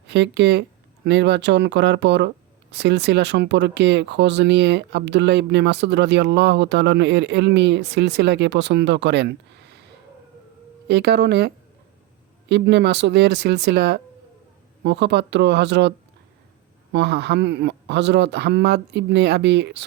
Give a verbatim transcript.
হেকে নির্বাচন করার পর সিলসিলা সম্পর্কে খোঁজ নিয়ে আবদুল্লাহ ইবনে মাসউদ রাদিয়াল্লাহু তাআলা এর ইলমি সিলসিলাকে পছন্দ করেন। এ কারণে ইবনে মাসউদের সিলসিলা মুখপাত্র হজরত হজরত হাম্মাদ ইবনে আবি